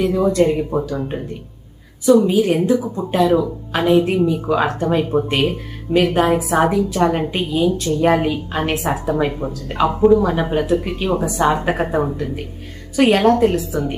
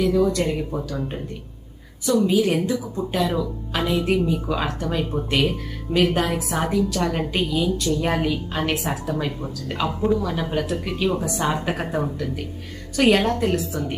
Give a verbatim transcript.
ఏదో జరిగిపోతుంటుంది. సో మీరు ఎందుకు పుట్టారో అనేది మీకు అర్థమైపోతే మీరు దానికి సాధించాలంటే ఏం చెయ్యాలి అనేసి అర్థమైపోతుంది. అప్పుడు మన బ్రతుకుకి ఒక సార్థకత ఉంటుంది. సో ఎలా తెలుస్తుంది